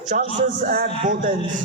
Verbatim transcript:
Chances and potents.